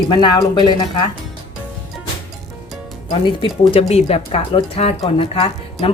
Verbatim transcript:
บีบมะนาวลงไปเลยนะคะตอนนี้พี่ปูจะบีบแบบกะรสชาติก่อนนะคะน้ำ